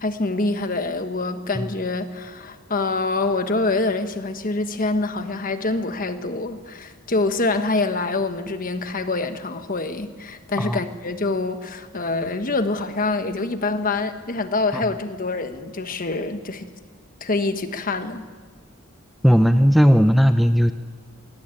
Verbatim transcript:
还挺厉害的。我感觉，呃，我周围的人喜欢薛之谦的，好像还真不太多。就虽然他也来我们这边开过演唱会，但是感啊觉就呃热度好像也就一般般。没想到还有这啊，么多人就是就是特意去看呢。我们在我们那边就